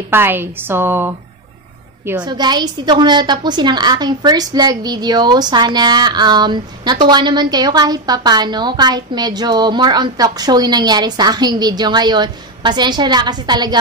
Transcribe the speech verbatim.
Pie. So, yun. So guys, dito ko natatapusin ang aking first vlog video. Sana um, natuwa naman kayo kahit papano, kahit medyo more on talk show yung nangyari sa aking video ngayon. Pasensya na kasi talaga